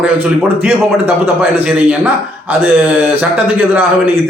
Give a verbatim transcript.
சொல்லி போட்டு தீர்ப்பை மட்டும் தப்பு தப்பாக என்ன செய்கிறீங்கன்னா அது சட்டத்துக்கு எதிராகவே நீங்கள்